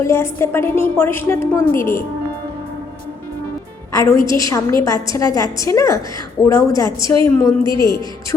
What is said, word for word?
চলে আসতে পারেন এই পরেশনাথ মন্দিরে। আর ওই যে সামনে বাচ্চারা যাচ্ছে না, ওরাও যাচ্ছে ওই মন্দিরে।